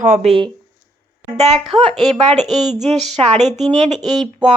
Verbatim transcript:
হবে। দেখো এবার এই যে সাড়ে তিনের এই